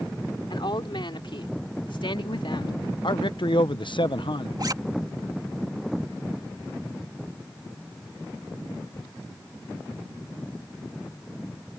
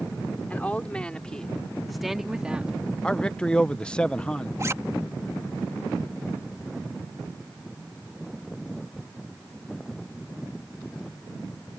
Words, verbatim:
an old man appeared, standing with them. Our victory over the seven Huns.